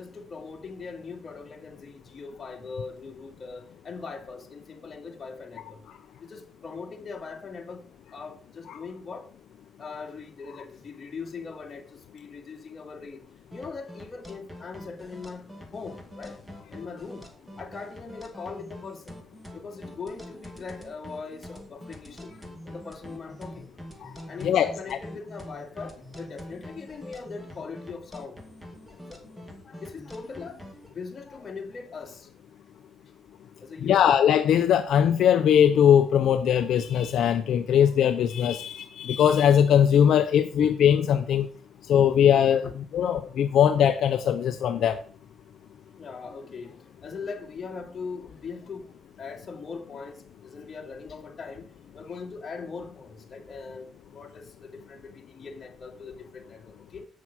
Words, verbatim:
to promoting their new product like N Z, Geo Fiber, new router, and Wi-Fi. In simple language, Wi-Fi network. They're just promoting their Wi-Fi network. Uh, just doing what? Uh, re- like reducing our net speed, reducing our rate. You know that even if I'm settled in my home, right, in my room, I can't even make a call with the person because it's going to be crack uh, voice or buffering issue with the person whom I'm talking. And if I'm Yes, connected with my Wi-Fi, they're definitely giving me a, that quality of sound. So this is total a business to manipulate us as a user. yeah, like this is the unfair way to promote their business and to increase their business, because as a consumer, if we paying something, so we are, you know, we want that kind of services from them. Yeah, okay. As in, like we are have to we have to add some more points. As in, we are running out of time. We're going to add more points. Like, uh, what is the difference between Indian network to the different network? Okay.